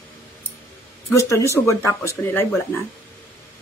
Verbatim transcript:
gusto nyo sugod tapos ko nila, wala na.